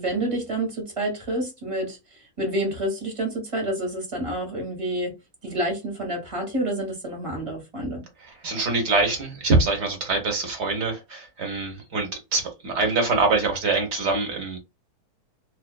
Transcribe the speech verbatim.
Wenn du dich dann zu zweit triffst, mit, mit wem triffst du dich dann zu zweit? Also ist es dann auch irgendwie die gleichen von der Party oder sind es dann nochmal andere Freunde? Es sind schon die gleichen. Ich habe, sag ich mal, so drei beste Freunde ähm, und zw- mit einem davon arbeite ich auch sehr eng zusammen im